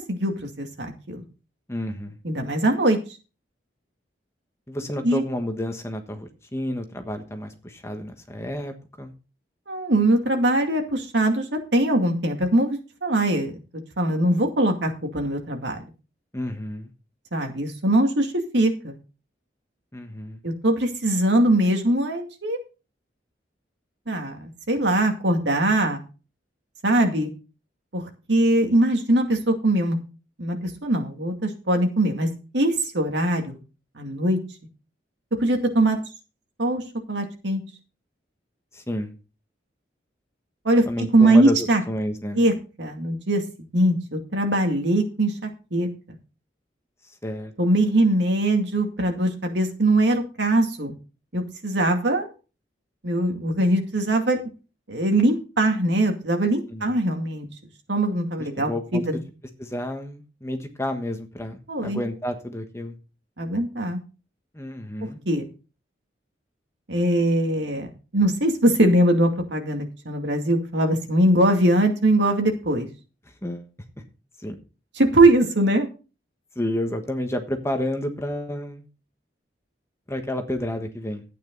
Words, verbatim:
conseguiu processar aquilo, Uhum. ainda mais à noite. E você notou E alguma mudança na tua rotina? O trabalho tá mais puxado nessa época? não, o meu trabalho é puxado já tem algum tempo, é como eu vou te falar, eh, tô te falando, eu não vou colocar a culpa no meu trabalho, Uhum, sabe, isso não justifica. uhum, Eu tô precisando mesmo é de, ah, sei lá, acordar, sabe, porque imagina uma pessoa comer um uma pessoa não, outras podem comer, mas esse horário, à noite, eu podia ter tomado só o chocolate quente. sim. Olha, eu fiquei Também com foi uma uma das opções, né. enxaqueca no dia seguinte, eu trabalhei com enxaqueca, Certo. tomei remédio para dor de cabeça que não era o caso, eu precisava meu organismo precisava, eh, limpar, né, eu precisava limpar Uhum. realmente, o estômago não estava E legal, chegou o ao ponto fígado de precisar medicar mesmo pra foi, aguentar tudo aquilo. aguentar. Por Uhum. quê? Eh, não sei se você lembra de uma propaganda que tinha no Brasil que falava assim: "Um engove antes, um engove depois". Sim, Tipo isso, né. sim, exatamente, já preparando pra pra aquela pedrada que vem.